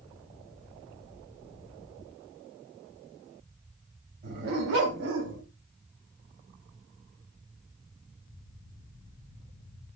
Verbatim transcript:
(no speech)